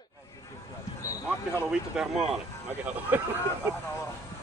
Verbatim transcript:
Matti haluaa viittä tehdä maali. Mäkin haluan.